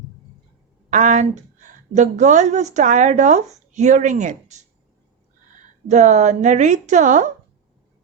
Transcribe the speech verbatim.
And the girl was tired of hearing it. The narrator